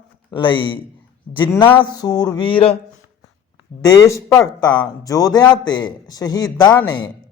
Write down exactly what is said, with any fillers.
ਲਈ ਜਿਨ੍ਹਾਂ ਸੂਰਬੀਰ ਦੇਸ਼ ਭਗਤਾਂ ਯੋਧਿਆਂ ਤੇ ਸ਼ਹੀਦਾਂ ਨੇ